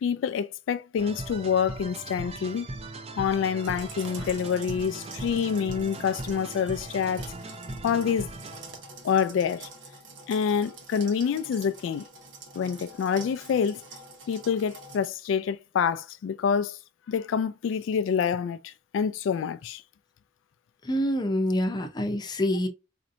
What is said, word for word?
People expect things to work instantly. Online banking, delivery, streaming, customer service chats, all these are there. And convenience is the king. When technology fails, people get frustrated fast because they completely rely on it and so much. Hmm, yeah, I see.